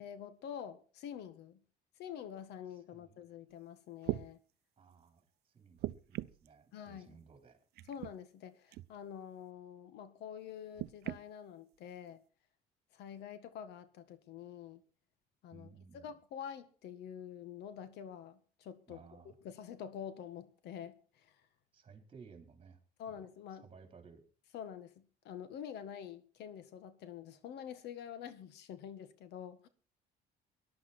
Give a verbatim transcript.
英語とスイミング。スイミングはさんにんとも続いてますね。ああ、スイミングいいですね。はい。運動で。そうなんです。で、あのーまあ、こういう時代なので、災害とかがあった時に、あうの、水がん。怖いっていうのだけは、ちょっと克ああ、服させとこうと思って、最低限のね、そうなんです。まあ、サバイバル。そうなんです。あの、海がない県で育ってるので、そんなに水害はないかもしれないんですけど、